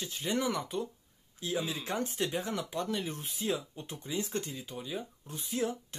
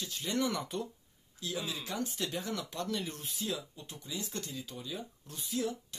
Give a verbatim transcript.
член на НАТО и американците бяха нападнали Русия от украинска територия, Русия